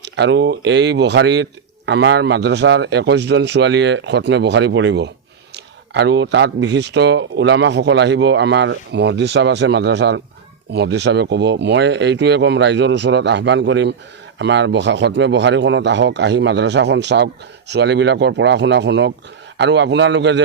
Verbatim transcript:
আৰু এই বুখাৰীত আমাৰ মাদ্ৰাছাৰ একৈশ জন ছোৱালীয়ে খতমে বুখাৰী পঢ়িব আৰু তাত বিশিষ্ট উলামাসকল আহিব। আমাৰ মুহাদ্দিছ সাহেব আছে মাদ্ৰাছাৰ, মুহাদ্দিছ সাহেবে ক'ব। মই এইটোৱে ক'ম, ৰাইজৰ ওচৰত আহ্বান কৰিম, আমাৰ খতমে বুখাৰীখনত আহক, আহি মাদ্ৰাছাখন চাওক, ছোৱালীবিলাকৰ পঢ়া শুনা শুনক। আৰু আপোনালোকে যে